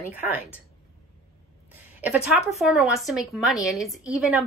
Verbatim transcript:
any kind. If a top performer wants to make money and is even a